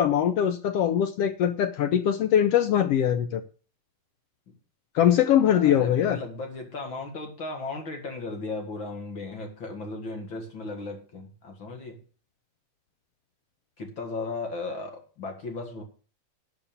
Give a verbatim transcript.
Amount है उसका तो ऑलमोस्ट लाइक लगता है थर्टी परसेंट तो इंटरेस्ट भर दिया है अभी तक, कम से कम भर दिया होगा यार। लगभग जितना अमाउंट है उतना अमाउंट रिटर्न कर दिया पूरा, मतलब जो इंटरेस्ट में लग लग के, आप समझिए कितना ज्यादा बाकी बस वो